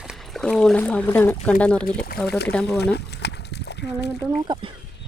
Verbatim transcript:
ഓ നമ്മൾ അവിടെയാണ് കണ്ടെന്ന് പറഞ്ഞില്ലേ, അവിടോട്ട് ഇടാൻ പോവാണ്. അങ്ങനെ ഇങ്ങോട്ട് നോക്കാം.